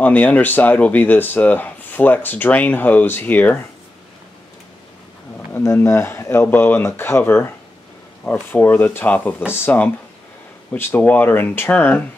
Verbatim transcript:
On the underside will be this uh, flex drain hose here, uh, and then the elbow and the cover are for the top of the sump, which the water in turn